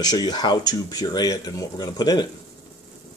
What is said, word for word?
I'll show you how to puree it and what we're going to put in it.